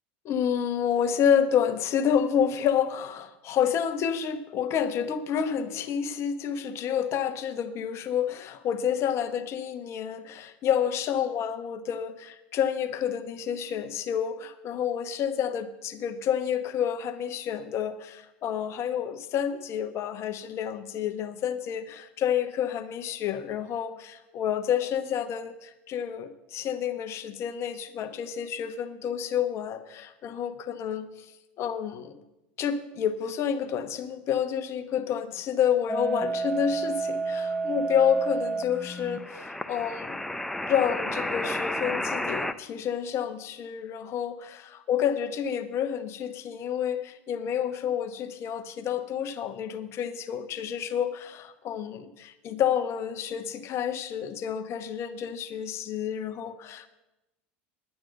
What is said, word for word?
嗯，我现在短期的目标好像就是我感觉都不是很清晰，就是只有大致的，比如说我接下来的这一年要上完我的专业课的那些选修，然后我剩下的这个专业课还没选的，呃，还有三节吧，还是两节两三节专业课还没选，然后我要在剩下的这个限定的时间内去把这些学分都修完。然后可能，嗯，这也不算一个短期目标，就是一个短期的我要完成的事情。目标可能就是，嗯，让这个学分绩点提升上去。然后我感觉这个也不是很具体，因为也没有说我具体要提到多少那种追求，只是说，嗯，一到了学期开始就要开始认真学习，然后